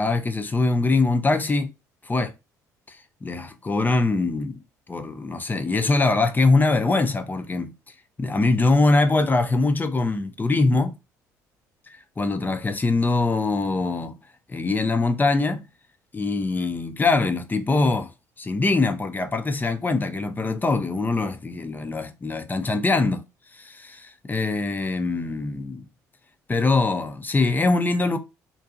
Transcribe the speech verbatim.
Cada vez que se sube un gringo a un taxi, fue. Les cobran por, no sé, y eso la verdad es que es una vergüenza, porque a mí yo en una época trabajé mucho con turismo, cuando trabajé haciendo eh, guía en la montaña, y claro, y los tipos se indignan, porque aparte se dan cuenta que es lo peor de todo, que uno los, que lo, lo- lo están chanteando. Eh, pero sí, es un lindo lugar.